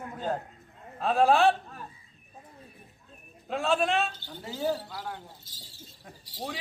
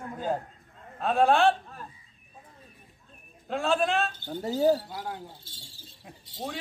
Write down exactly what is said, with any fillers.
முடியாது. ஆதலால் பிரகலாதனா